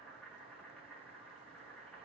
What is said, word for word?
(no speech)